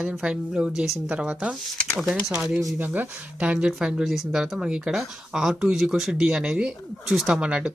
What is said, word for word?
Tangent find out చేసిన తర్వాత ఓకేనా. సో అదే విధంగా టాంజెంట్ ఫైండ్ అవుట్ చేసిన తర్వాత మనకి ఇక్కడ are two is equals to D అనేది చూస్తాం అన్నట్టు.